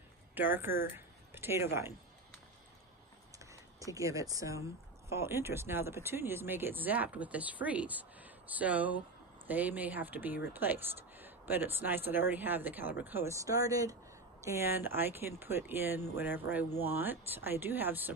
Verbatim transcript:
darker potato vine to give it some fall interest. Now the petunias may get zapped with this freeze, so they may have to be replaced. But it's nice that I already have the Calibrachoa started, and I can put in whatever I want. I do have some